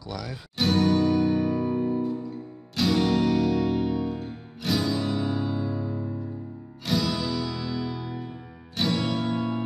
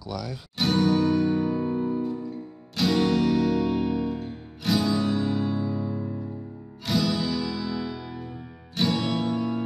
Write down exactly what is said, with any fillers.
Live.